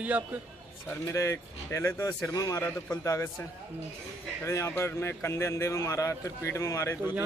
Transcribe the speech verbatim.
ये आपके सर मेरे पहले तो सिर में मारा तो फुल ताकत से, फिर यहाँ पर मैं कंधे अंधे में मारा, फिर पीठ में मारे। तो